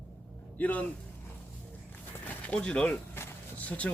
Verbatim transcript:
이런 꼬지를 설치